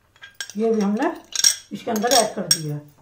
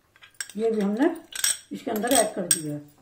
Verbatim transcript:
ये भी हमने इसके अंदर ऐड कर दिया।